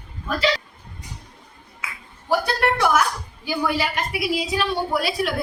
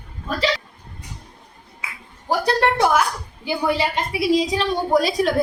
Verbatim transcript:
প্রচন্ড টক যে মহিলার কাছ থেকে নিয়েছিলাম ও বলেছিল